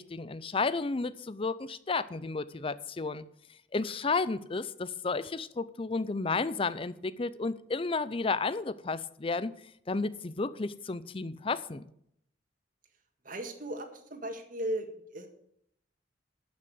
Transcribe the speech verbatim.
wichtigen Entscheidungen mitzuwirken, stärken die Motivation. Entscheidend ist, dass solche Strukturen gemeinsam entwickelt und immer wieder angepasst werden, damit sie wirklich zum Team passen. Weißt du, ob es zum Beispiel, äh